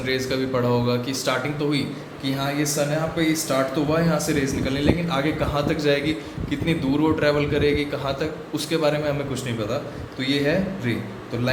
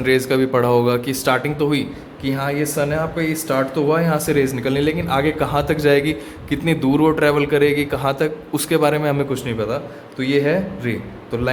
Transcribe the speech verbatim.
Rays का भी पढ़ा होगा कि स्टार्टिंग तो हुई कि हाँ ये सन है आपका, ये स्टार्ट तो हुआ यहाँ से रेज़ निकलने, लेकिन आगे कहाँ तक जाएगी, कितनी दूर वो ट्रैवल करेगी, कहाँ तक, उसके बारे में हमें कुछ नहीं पता। तो ये है रे। तो